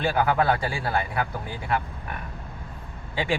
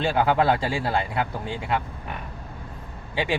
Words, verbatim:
เลือกเอาครับว่าเราจะเล่นอะไรนะครับตรงนี้นะครับ เอฟ เอ็ม